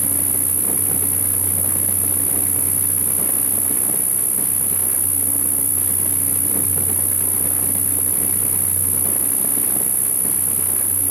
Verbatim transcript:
(no speech)